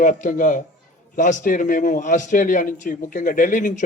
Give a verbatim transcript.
వ్యాప్తంగా last year మేము Australia నుంచి, ముఖ్యంగా ఢిల్లీ నుంచి